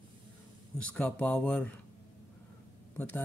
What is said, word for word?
उसका पावर पता